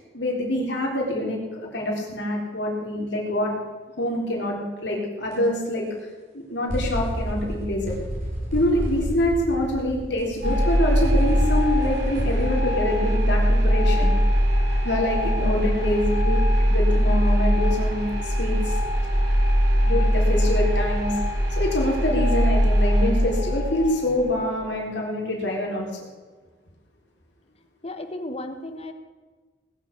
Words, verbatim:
we, we have that unique kind of snack what we like, what home cannot, like others, like not the shop cannot replace it. You know, like these snacks not only taste good but also bring some, like bring everyone together with that preparation. Well, like in olden days with, you know, mom and do some sweets during the festival times. So it's one of the reason I think the Indian festival feels so warm and community driven also. Yeah, I think one thing I